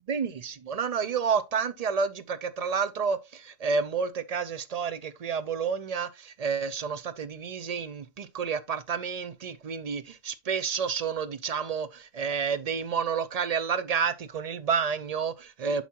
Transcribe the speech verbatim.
Benissimo, no, no, io ho tanti alloggi perché tra l'altro eh, molte case storiche qui a Bologna eh, sono state divise in piccoli appartamenti, quindi spesso sono diciamo eh, dei monolocali allargati con il bagno, eh,